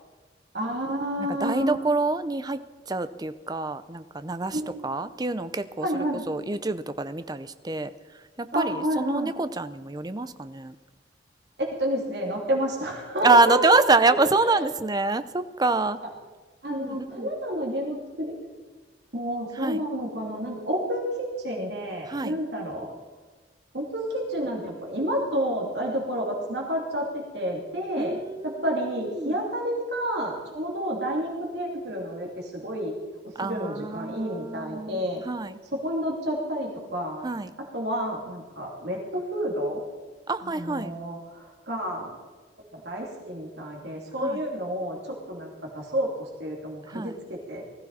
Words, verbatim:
なんか台あ所に入っちゃうっていうか、なんか流しとかっていうのを結構あ、はいはい。それこそ YouTube とかで見たりして、やっあ、ぱりそのはいはい。猫ちゃんにもよりますかね。えっとですね、乗ってました。ああ、乗ってました。やっぱそうなんですね。そっか。あ、あの、カナダの家の作り、もうそうはい。なのかな。なんかオープンキッチンで、はい。なんだろう。オープンキッチンなんてやっぱ今と台所がつながっちゃってて、うーで、やっぱり日当たりん。がちょうどダイニングテーブルの上ってすごいおあ昼の時間いいみたいあ、はい。で、そこに乗っちゃったりとか、はい。あとはなんかウェットフード、あ、あはいはい。のが大好きみたいで、そうはい。いうのをちょっとなんか出そうとしてるともうはい。傷つけて